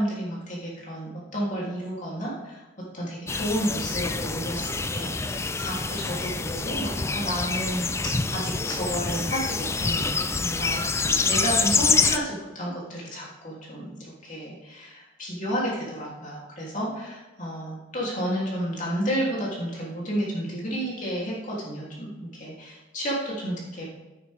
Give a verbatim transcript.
사람들이 막 되게 그런 어떤 걸 이루거나 어떤 되게 좋은 모습을 올렸을 때 아 저게 뭐지? 아 나는 아직 저거를 하지 못했네. 뭔가 내가 좀 성취하지 못한 것들을 자꾸 좀 이렇게 비교하게 되더라고요. 그래서 어 또 저는 좀 남들보다 좀 되게 모든 게 좀 느리게 했거든요. 좀 이렇게 취업도 좀 늦게